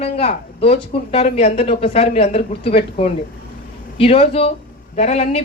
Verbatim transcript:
దోచుకుంటున్నారు. మీ అందరిని ఒకసారి మీరు అందరూ గుర్తుపెట్టుకోండి. ఈరోజు ధరలన్నీ